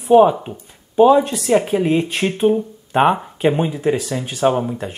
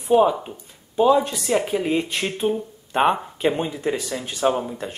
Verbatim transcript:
Foto pode ser aquele e-título, tá? Que é muito interessante, salva muita